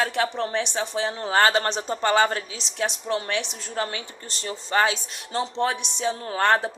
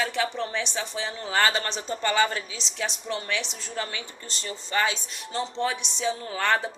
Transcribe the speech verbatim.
que a promessa foi anulada, mas a tua palavra diz que as promessas, o juramento que o Senhor faz, não pode ser anulada,